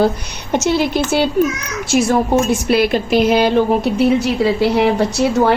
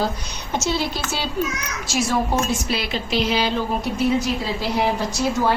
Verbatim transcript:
अच्छे तरीके से चीज़ों को डिस्प्ले करते हैं, लोगों के दिल जीत लेते हैं, बच्चे दुआएं